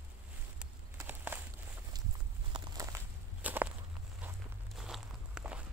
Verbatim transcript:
(no speech)